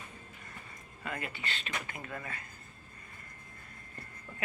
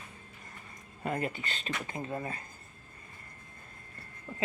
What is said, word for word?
I got these stupid things in there.